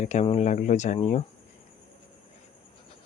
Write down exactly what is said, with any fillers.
কেমন লাগলো জানিও।